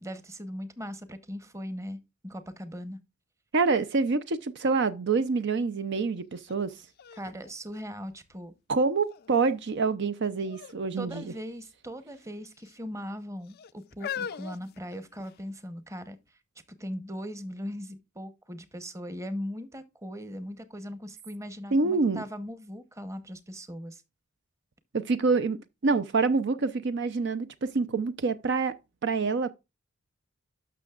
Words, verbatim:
Deve ter sido muito massa pra quem foi, né? Em Copacabana. Cara, você viu que tinha, tipo, sei lá, dois milhões e meio de pessoas? Cara, surreal, tipo, Como pode alguém fazer isso hoje em toda dia? vez, toda vez que filmavam o público lá na praia, eu ficava pensando, cara, tipo, tem dois milhões e pouco de pessoas e é muita coisa, é muita coisa. Eu não consigo imaginar como é que Sim, tava a muvuca lá pras pessoas. eu fico. Não, fora a muvuca, eu fico imaginando, tipo assim, como que é pra, pra ela